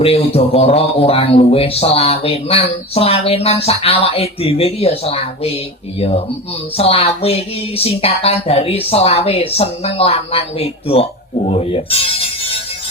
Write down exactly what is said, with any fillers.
Udakara kurang luwih selawenan, selawenan sak awake dhewe iki ya selawe. Iya, heeh, selawe iki singkatan dari selawe seneng lanang wedok. Oh iya.